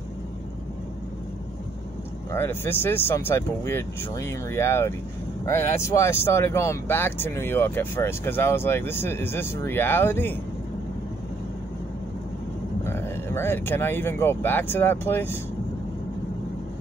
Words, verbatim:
Alright, if this is some type of weird dream reality. Alright, that's why I started going back to New York at first. Because I was like, this is, is this reality? Alright, right, can I even go back to that place?